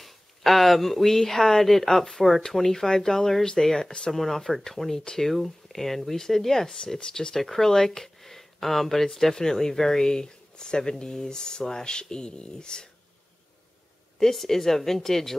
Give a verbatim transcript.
Um, we had it up for twenty-five dollars. They uh, someone offered twenty-two dollars, and we said yes. It's just acrylic, um, but it's definitely very seventies slash eighties. This is a vintage